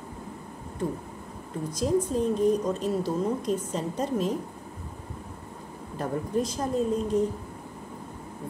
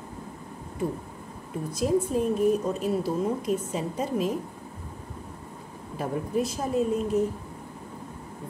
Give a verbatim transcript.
to to chains लेंगे और इन दोनों के सेंटर में डबल क्रोशिया ले लेंगे,